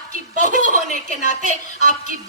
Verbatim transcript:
आपकी बहू होने के नाते आपकी